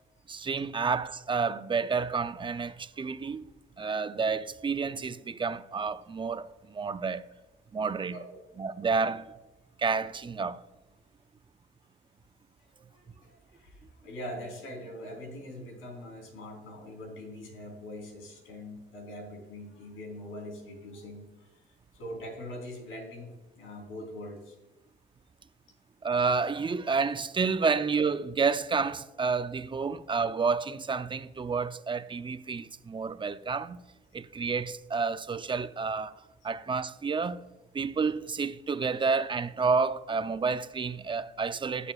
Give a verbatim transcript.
stream apps, uh, better connectivity, uh, the experience is become uh, more moderate. Moderate. They are catching up. Yeah, that's right. Uh, Everything has become uh, smart now. Even T Vs have voice assistant. The gap between T V and mobile is reducing. So technology is blending uh, both worlds. Uh, you and still when you guest comes uh, the home uh, watching something towards a T V feels more welcome. It creates a social uh, atmosphere. People sit together and talk. A mobile screen uh, isolated